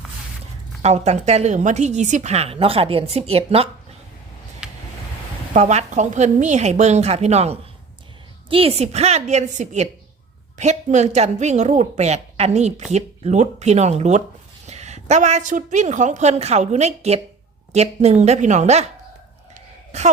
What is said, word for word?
เอาตั้งแต่เริ่มวันที่ยี่สิบห้าเนาะค่ะเดือนสิบเอ็ดเนาะประวัติของเพิ่นมีให้เบิ่งค่ะพี่น้องยี่สิบห้าเดือนสิบเอ็ดเพชรเมืองจันทร์วิ่งรูดแปดอันนี้ผิดลุดพี่น้องลุดแต่ว่าชุดวิ่งของเพิ่นเข่าอยู่ในเกตเกตหนึ่งเด้อพี่น้องเด้อ